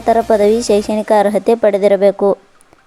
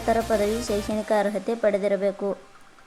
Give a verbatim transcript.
ಸ್ನಾತಕೋತ್ತರ ಪದವಿ ಶೈಕ್ಷಣಿಕ ಅರ್ಹತೆ ಪಡೆದಿರಬೇಕು.